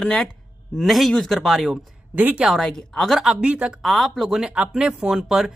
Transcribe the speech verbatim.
Internet नहीं use कर पा रहे हो। देखिए क्या हो रहा है कि अगर अभी तक आप लोगों ने अपने फोन पर